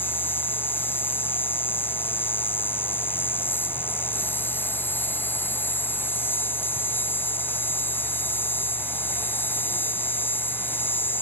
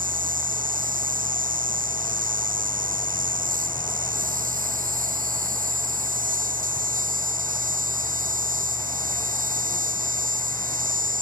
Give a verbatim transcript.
(no speech)